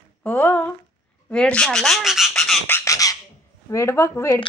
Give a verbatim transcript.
हो वेळ झाला. वेळ बघ वेळ